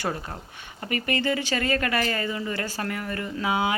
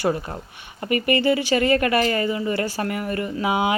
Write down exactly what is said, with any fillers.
കൊടുക്കാവൂ. അപ്പോൾ ഇപ്പോൾ ഇതൊരു ചെറിയ കടായി ആയതുകൊണ്ട് ഒരേ സമയം ഒരു നാല്